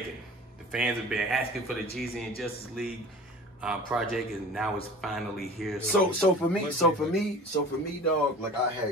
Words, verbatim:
The fans have been asking for the Jeezy and Justice League uh, project, and now it's finally here. So, so for me, so for me, so for me, dog, like I had